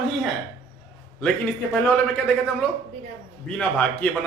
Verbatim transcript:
नहीं है, लेकिन इसके पहले वाले में क्या देखे थे हम लोग, बिना भाग किए बना